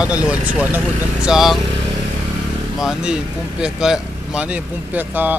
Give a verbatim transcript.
ta luan chuan na hun chang mani pumpek ka mani pumpek ka